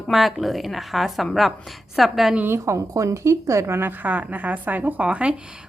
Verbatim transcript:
มากเลยนะคะสำหรับสัปดาห์นี้ของคนที่เกิดวันอังคารนะคะสายก็ขอให้